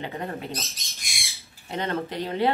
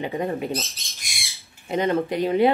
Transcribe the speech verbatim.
கலக்கி தான் பிடிக்கணும். ஏன்னா நமக்கு தெரியும் இல்லையா